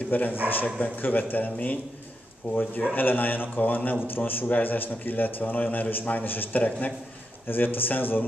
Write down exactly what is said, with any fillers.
berendezésekben követelmény, hogy ellenálljanak a neutronsugárzásnak, illetve a nagyon erős mágneses tereknek, ezért a szenzor